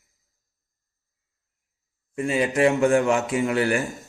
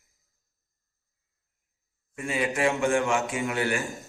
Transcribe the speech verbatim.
പിന്നെ എട്ട് ഒമ്പത് വാക്യങ്ങളിൽ